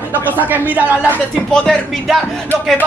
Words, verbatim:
No cosa que mirar adelante sin poder mirar lo que va.